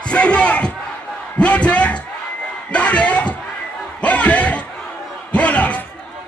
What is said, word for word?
Say what? What it? Not it? Okay. Hold on.